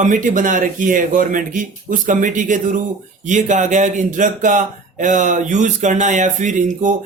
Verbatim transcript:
committee बना रखी है गवर्नमेंट की, उस कमेटी के थ्रू ये कहा गया कि इन ड्रग का यूज करना या फिर इनको